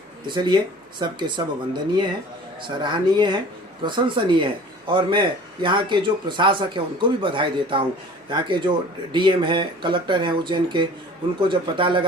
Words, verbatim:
इसलिए सबके सब वंदनीय है, सराहनीय है, प्रशंसनीय है। और मैं यहाँ के जो प्रशासक हैं उनको भी बधाई देता हूँ। यहाँ के जो डीएम हैं, कलेक्टर हैं उज्जैन के, उनको जब पता लगा